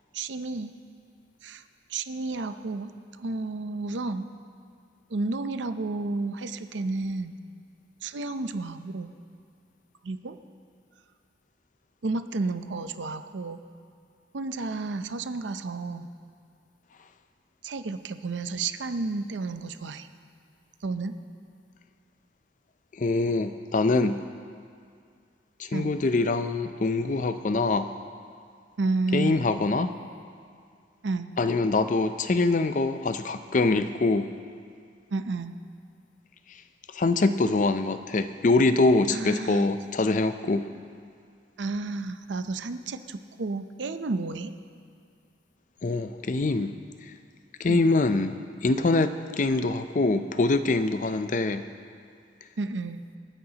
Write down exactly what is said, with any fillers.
취미, 취미라고 어, 우선 운동이라고 했을 때는 수영 좋아하고, 그리고 음악 듣는 거 좋아하고, 혼자 서점 가서 책 이렇게 보면서 시간 때우는 거 좋아해. 너는? 오, 나는 친구들이랑 농구하거나 음, 게임하거나 응, 아니면 나도 책 읽는 거 아주 가끔 읽고 응, 응. 산책도 좋아하는 것 같아. 요리도 집에서 자주 해먹고. 아, 나도 산책 좋고, 게임은 뭐해? 오, 게임. 게임은 인터넷 게임도 하고 보드 게임도 하는데 응, 응.